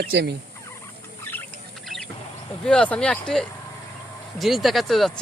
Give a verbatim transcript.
আমি আমি একটা জিনিস দেখাতে যাচ্ছি।